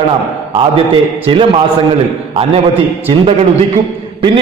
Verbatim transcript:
ആദ്യത്തെ ചില മാസങ്ങളിൽ അനവധി ചിന്തകൾ ഉദിക്കും.